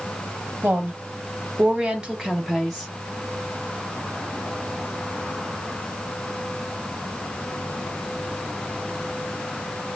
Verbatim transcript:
one. Oriental canapes.